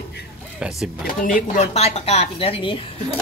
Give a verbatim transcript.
แปดสิบบาทพรุ่งนี้กูโดนป้ายประกาศอีกแล้วทีนี้